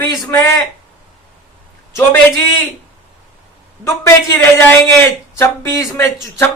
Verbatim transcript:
बीस में चौबे जी डुब्बे जी रह जाएंगे, छब्बीस में